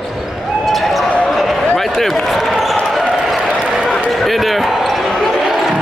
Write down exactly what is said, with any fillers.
Right there. In there.